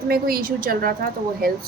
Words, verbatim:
में कोई इशू चल रहा था तो वो हेल्थ